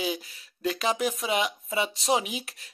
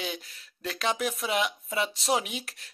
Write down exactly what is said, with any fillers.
de escape fra, Fratzonic